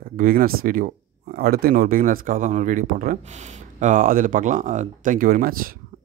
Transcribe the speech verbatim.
Beginners video அடுத்து இன்னொரு பிகினர்ஸ்க்காக தான் இன்னொரு வீடியோ போடுறேன், அதில் பார்க்கலாம். Thank you very much.